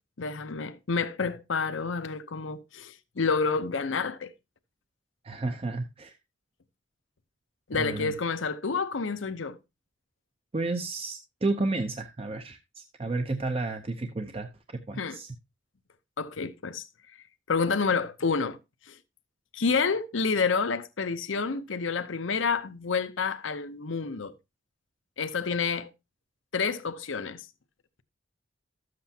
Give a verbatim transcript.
Déjame, me preparo a ver cómo logro ganarte. Dale, ¿quieres Mm, comenzar tú o comienzo yo? Pues tú comienza, a ver, a ver qué tal la dificultad que Hmm, pones. Ok, pues. Pregunta número uno. ¿Quién lideró la expedición que dio la primera vuelta al mundo? Esto tiene tres opciones.